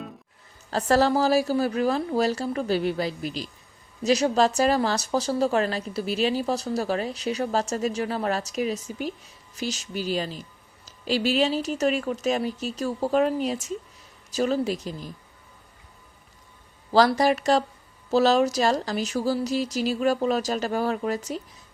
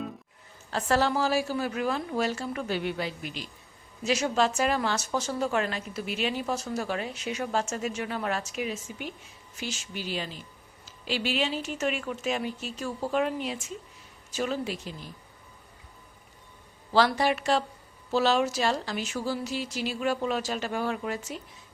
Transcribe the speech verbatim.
আসসালামু আলাইকুম everyone, welcome to baby byte BD. যেসব বাচ্চারা মাছ পছন্দ করে না কিন্তু বিরিয়ানি পছন্দ করে, সেসব বাচ্চাদের জন্য আমার আজকের রেসিপি ফিশ বিরিয়ানি। এই বিরিয়ানিটি তৈরি করতে আমি কি কি উপকরণ নিয়েছি চলুন দেখে নিই। ওয়ান থার্ড কাপ পোলাওর চাল, আমি সুগন্ধি চিনি গুঁড়া পোলাও চালটা ব্যবহার করেছি।